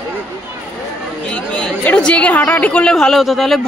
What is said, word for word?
একটু জেগে হাঁটাহাঁটি করলে ভালো হতো, তাহলে